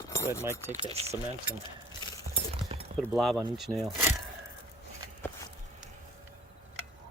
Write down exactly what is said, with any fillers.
Go ahead, Mike, take that cement and put a blob on each nail.